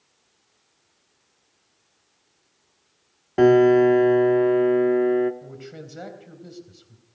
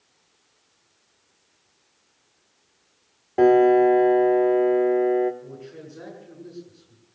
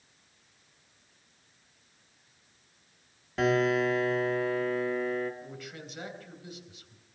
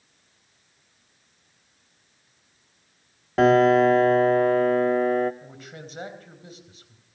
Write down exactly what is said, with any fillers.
would transact your business with